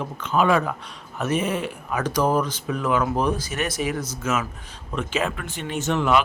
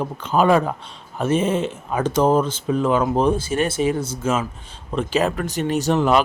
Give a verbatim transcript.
காலடா அதே அடுத்த over spell வரும்போது சிரே சைரஸ் கான் ஒரு கேப்டன்சி இன்னிங்ஸும் லாக்